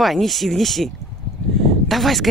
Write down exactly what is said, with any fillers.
Давай, неси, неси. Давай скорее.